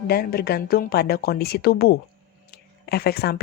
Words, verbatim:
dan bergantung pada kondisi tubuh. Efek samping